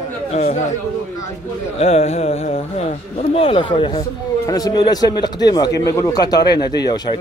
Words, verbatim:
اه اه اه نورمال اخويا، حنا نسميو الاسامي القديمه كما يقولوا كاتارين هذيا واش